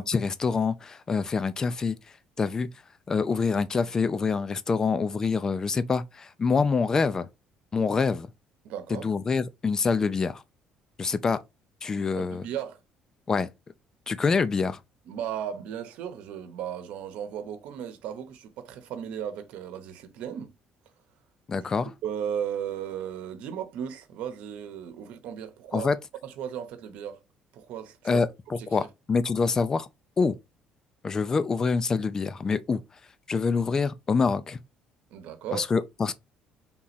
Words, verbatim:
petit restaurant, euh, faire un café, t'as vu? Euh, ouvrir un café, ouvrir un restaurant, ouvrir, euh, je sais pas. Moi, mon rêve, mon rêve, c'est D'accord. d'ouvrir une salle de billard. Je sais pas, tu, Salle de euh, billard. ouais, tu connais le billard? Bah, bien sûr, je, bah, j'en, j'en vois beaucoup, mais je t'avoue que je suis pas très familier avec euh, la discipline. Du coup, D'accord? euh, dis-moi plus. Vas-y, euh, ouvrir ton billard. En Pourquoi? fait, Pourquoi t'as choisi en fait le billard? Pourquoi tu as euh, cet objectif? pourquoi? Mais tu dois savoir où je veux ouvrir une salle de billard. Mais où? Je veux l'ouvrir au Maroc. Parce D'accord. que, parce,